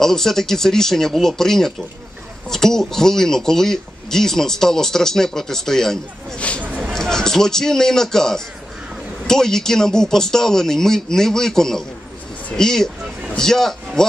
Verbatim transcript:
Але все-таки це рішення було прийнято в ту хвилину, коли дійсно стало страшне протистояння. Злочинний наказ, той, який нам був поставлений, ми не виконали. І я